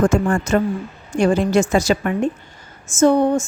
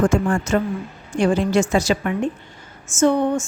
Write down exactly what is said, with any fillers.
పోతే మాత్రం ఎవరేం చేస్తారు చెప్పండి. సో